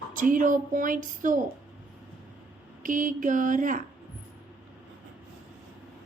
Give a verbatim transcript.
Zero point સો કિગ્રા.